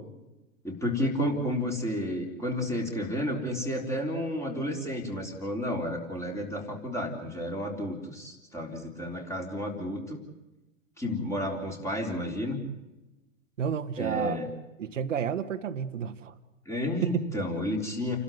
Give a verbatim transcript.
E porque, como, como você, quando você ia descrevendo, eu pensei até num adolescente, mas você falou, não, era colega da faculdade, então já eram adultos. Você estava visitando a casa de um adulto que morava com os pais, imagino. Não, não, já. É, Ele tinha ganhado o apartamento da avó. é, então, ele tinha.